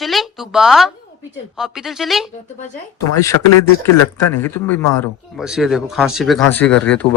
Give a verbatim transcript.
चले तू बा हॉस्पिटल चले। तुम्हारी शक्लें देख के लगता नहीं कि तुम बीमार हो, बस ये देखो खांसी पे खांसी कर रही है तू।